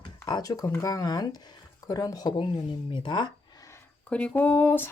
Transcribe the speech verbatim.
아주 건강한 그런 호복륜입니다. 그리고